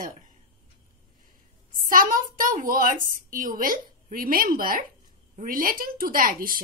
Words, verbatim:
Some of the words you will remember relating to the addition.